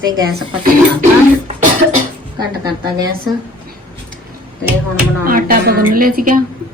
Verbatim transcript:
ਤੇ ਗੈਸ ਆਪਾਂ ਚਲਾਤਾ, ਘੱਟ ਕਰਤਾ ਗੈਸ। ਤੇ ਹੁਣ ਬਣਾਉਣਾ ਆਟਾ ਆਪਾਂ ਗੁੰਨ ਲਿਆ ਸੀਗਾ।